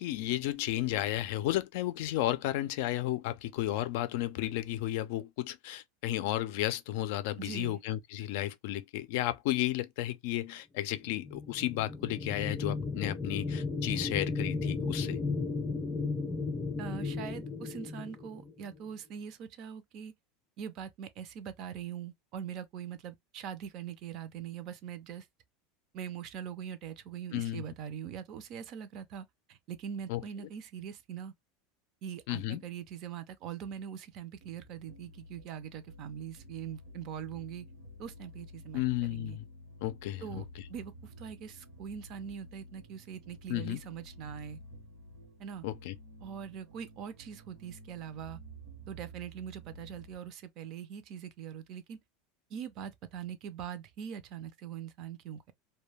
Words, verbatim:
कि ये जो चेंज आया है, हो सकता है वो किसी और कारण से आया हो, आपकी कोई और बात उन्हें बुरी लगी हो या वो कुछ कहीं और व्यस्त हों, ज़्यादा बिज़ी हो जी। गए हों किसी लाइफ़ को लेके या आपको यही लगता है कि ये एग्ज़ैक्टली उसी बात को लेके आया है जो आपने अपनी चीज़ शेयर करी थी उससे? अ, शायद उस इंसान को या तो उसने ये सोचा हो कि ये बात मैं ऐसे बता रही हूँ और मेरा कोई मतलब शादी करने के इरादे नहीं है, बस मैं जस्ट मैं इमोशनल हो गई हूँ, अटैच हो गई हूँ इसलिए हुँ, बता रही हूँ, या तो उसे ऐसा लग रहा था। लेकिन मैं तो कहीं न ओके। कहीं सीरियस थी ना कि हुँ, आगे हुँ। अगर ये चीज़ें वहाँ तक, ऑल्दो मैंने उसी टाइम पे क्लियर कर दी थी कि क्योंकि आगे जाके फैमिलीज़ भी इन इन्वॉल्व होंगी, तो उस टाइम पे ये चीज़ें मैटर करेंगी। हुँ, ओके, तो ओके। बेवकूफ़ तो आई गेस कोई इंसान नहीं होता इतना कि उसे इतने हुँ, क्लियरली हुँ, समझ ना आए, है ना? ओके। और कोई और चीज़ होती इसके अलावा, तो डेफ़िनेटली मुझे पता चलती और उससे पहले ही चीज़ें क्लियर होती। लेकिन ये बात बताने के बाद ही अचानक से वो इंसान क्यों गया?